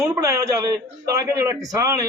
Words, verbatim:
ਕਾਨੂੰਨ ਬਣਾਇਆ ਜਾਵੇ ਤਾਂ ਕਿ ਜਿਹੜਾ ਕਿਸਾਨ ਹੈ